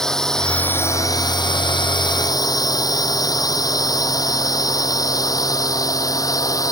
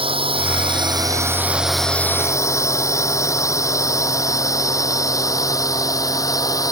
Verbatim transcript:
(no speech)